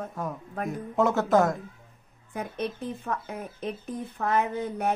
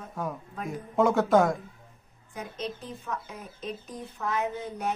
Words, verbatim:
हाँ, और कितना है सर? Eighty five lakh